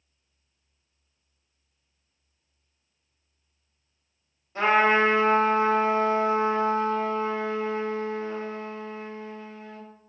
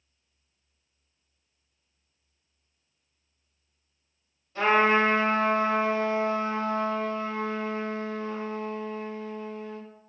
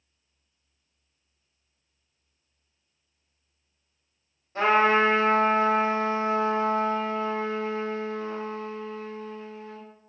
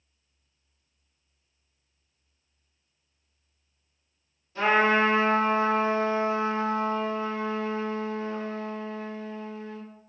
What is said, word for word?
(no speech)